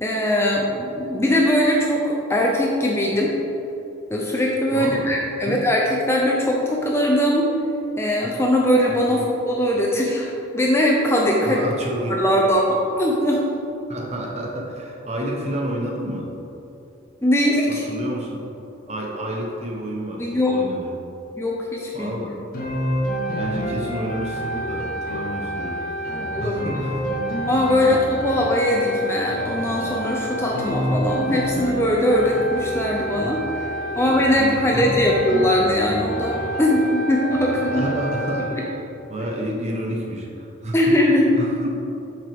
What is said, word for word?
Eee, bir de böyle çok erkek gibiydim. Sürekli böyle A! evet, erkeklerle çok takılırdım. Eee, sonra böyle bana futbol öğretir, beni hep kale kaleye A! Çok iyi. çıkarırlardı ama. Aylık filan oynadın mı? Neylik? Hatırlıyor musun? Ay Aylık diye bir oyun var, Yok, oynadım. yok hiç Valla. bilmiyorum. Bence kesin oynamışsındır da hatırlamıyorsundur. Olabilir. Ama böyle topu havaya dikme, ondan sonra şut atma falan hepsini böyle öğretmişlerdi bana. Ama beni hep kaleci yapıyorlardı yani o da aklıma Bayağı i ironikmiş.